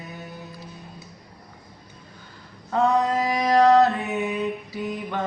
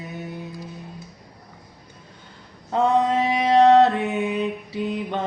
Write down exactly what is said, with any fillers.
আয় আর একটি